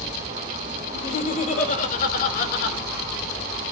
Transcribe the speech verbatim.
(no speech)